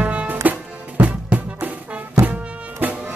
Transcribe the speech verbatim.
(no speech)